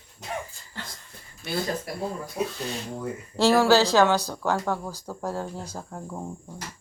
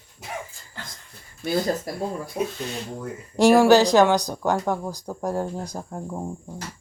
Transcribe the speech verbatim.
Mingon siya sa kagong ako. Ingon ba siya, mas kuan pa gusto pa daw niya sa kagong ko.